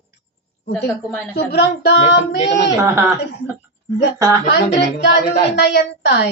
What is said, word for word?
Saka kumain ng Sobrang dami. one hundred calorie na yan, tay.